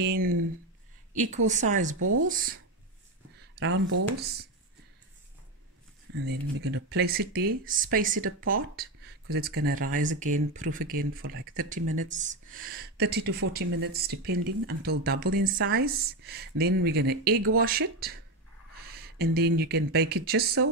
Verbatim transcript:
in equal size balls, round balls, and then we're going to place it there, space it apart, because it's going to rise again, proof again for like thirty minutes, thirty to forty minutes depending, until double in size. Then we're going to egg wash it, and then you can bake it just so